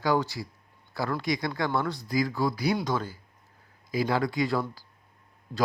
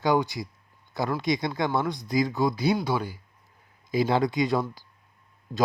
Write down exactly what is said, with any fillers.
থাকা উচিত, কারণ কি এখানকার মানুষ দীর্ঘদিন ধরে এই নারকীয় যন্ত্র